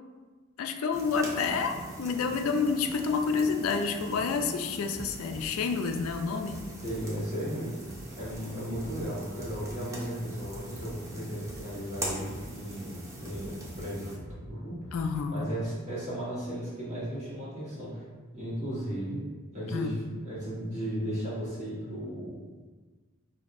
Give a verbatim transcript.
Acho que eu vou até. Me deu, me deu, me despertou uma curiosidade. Acho que eu vou assistir essa série. Shameless, né? O nome? Shameless, é, é muito legal. Eu ouvi a música mas essa, essa é uma das cenas que mais me chamou a atenção. Inclusive, antes, hum. de, antes de deixar você ir pro,